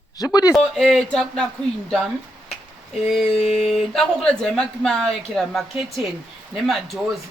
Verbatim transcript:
zwi budisa eh takuda kuinda eh ndakokuledza makirakira maketeni nemadoors